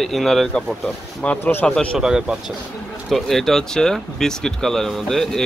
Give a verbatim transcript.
ইনারের কাপড়টা মাত্র সাতাশশো টাকায় পাচ্ছেন। তো এটা হচ্ছে বিস্কিট কালারের মধ্যে।